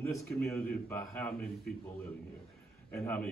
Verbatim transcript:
this community by how many people living here and how many